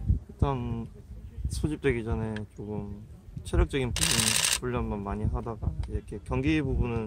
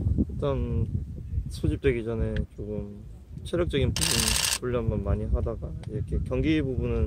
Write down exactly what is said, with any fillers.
일단 소집되기 전에 조금 체력적인 부분 훈련만 많이 하다가 이렇게 경기 부분은